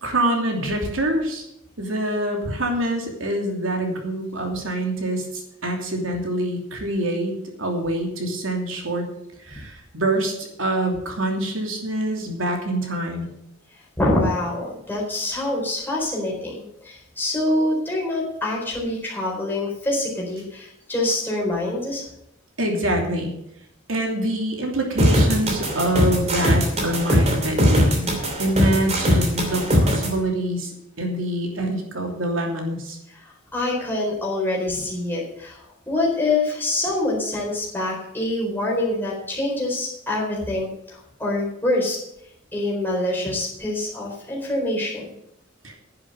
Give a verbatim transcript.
Chronodrifters. The premise is that a group of scientists accidentally create a way to send short bursts of consciousness back in time. Wow, that sounds fascinating. So they're not actually traveling physically, just their minds? Exactly. And the implications of that are mind-bending. Imagine the possibilities and the ethical dilemmas. I can already see it. What if someone sends back a warning that changes everything, or worse, a malicious piece of information?